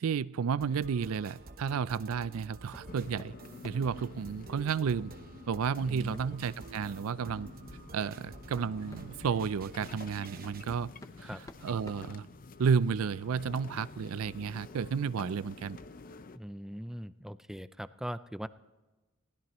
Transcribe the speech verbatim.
ที่ผมว่ามันก็ดีเลยแหละ ถ้าเราทำได้เนี่ยครับ แต่ว่าส่วนใหญ่อย่างที่บอก คือผมค่อนข้างลืม แบบว่าบางทีเราตั้งใจทำงาน หรือว่ากำลัง เอ่อ กำลัง โฟลว์ อยู่กับการทำงานเนี่ย มันก็ ครับ เอ่อ ลืมไปเลยว่าจะต้องพัก หรืออะไรอย่างเงี้ยครับ เกิดขึ้นบ่อย ๆ เลยเหมือนกัน อืม โอเคครับ ก็ถือว่า